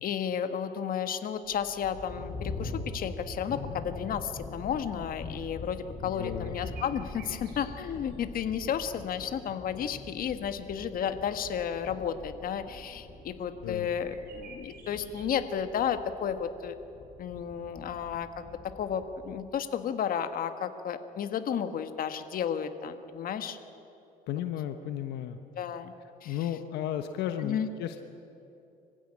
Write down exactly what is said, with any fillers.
И, э, думаешь: "Ну, вот щас я там перекушу печенькой, всё равно пока до двенадцати-то можно, и вроде бы калории там не Да. откладываются", да. И ты несешься, значит, ну, там водички и, значит, бежишь да дальше работать, да. И вот, Да. э, м, то есть нет, да, такой вот, м, а, как бы такого не то что выбора, а как не задумываюсь даже, делаю это, понимаешь? Вот. Понимаю понимаю. Да. Ну, а скажем, Мгм. ес